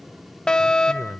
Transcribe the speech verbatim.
Feeling.